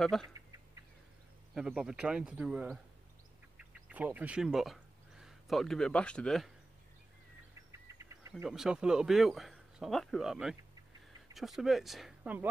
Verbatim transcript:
ever. Never bothered trying to do uh, float fishing, but thought I'd give it a bash today. I got myself a little butte, so I'm happy with that, mate. Just a bit. I'm